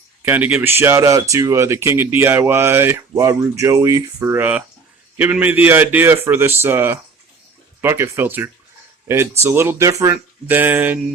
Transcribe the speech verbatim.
kind of give a shout out to uh, the King of D I Y, Waru Joey, for uh, giving me the idea for this uh, bucket filter. It's a little different than